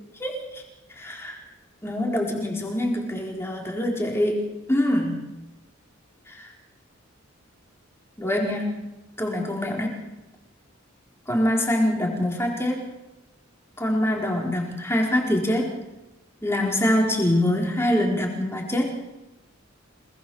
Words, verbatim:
Đó, đầu chị nhảy số nhanh cực kỳ, giờ tới lượt chị. Ừm. Đố em nha, câu này câu mẹo đấy. Con ma xanh đập một phát chết, con ma đỏ đập hai phát thì chết, làm sao chỉ với hai lần đập mà chết?